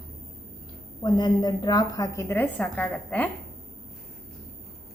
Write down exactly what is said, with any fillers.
ಒಂದೊಂದು ಡ್ರಾಪ್ ಹಾಕಿದರೆ ಸಾಕಾಗತ್ತೆ.